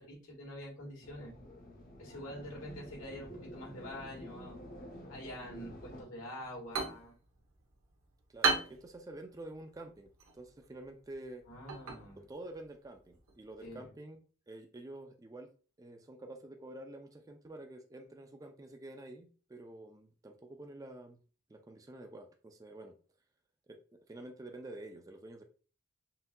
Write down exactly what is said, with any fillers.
dicho que no habían condiciones. Eso igual de repente hace que haya un poquito más de baño, hayan puestos de agua. Claro, esto se hace dentro de un camping, entonces finalmente ah. todo depende del camping. Y los del sí. camping, eh, ellos igual eh, son capaces de cobrarle a mucha gente para que entren en su camping y se queden ahí, pero tampoco ponen la, las condiciones adecuadas. Entonces, bueno, eh, finalmente depende de ellos, de los dueños de